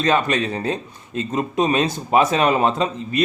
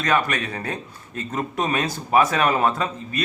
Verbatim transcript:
Apply చేసేయండి. ఈ group two mains pass అయిన వాళ్ళు మాత్రం